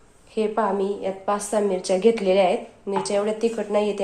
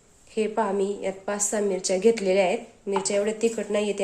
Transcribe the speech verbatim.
हे पहा मी यात पाच सहा मिरच्या घेतलेल्या आहेत. मिरच्या एवढ्या तिखट नाहीये.